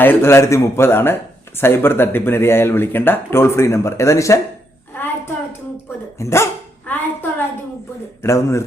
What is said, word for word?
ആയിരത്തി തൊള്ളായിരത്തി മുപ്പതാണ് സൈബർ തട്ടിപ്പിനിരയായാൽ വിളിക്കേണ്ട ടോൾ ഫ്രീ നമ്പർ. ഏതാ നിഷാൻ? എന്താ? എടാ ഒന്ന്